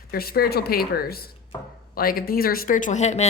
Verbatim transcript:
They're spiritual papers. Like, these are spiritual hitmen.